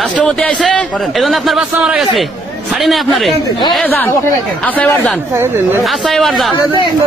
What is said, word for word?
রাষ্ট্রপতি আইছে এজন্য আপনার বাচ্চা মারা গেছে, ছাড়ি নাই আপনারে। যান, আচ্ছা এবার যান, আচ্ছা এবার যান।